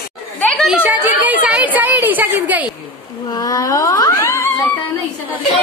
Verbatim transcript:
देखो ईशा जीत गई, side side Isha जीत गई। वाह, लगता है ना ईशा का